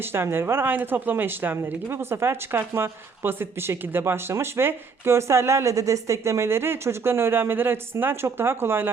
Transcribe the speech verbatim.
işlemleri var. Aynı toplama işlemleri gibi bu sefer çıkartma basit bir şekilde başlamış ve görsellerle de desteklemeleri çocukların öğrenmeleri açısından çok daha kolaylaştırmış.